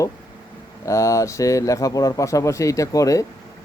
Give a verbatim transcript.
সে লেখাপড়ার পাশাপাশি এইটা করে।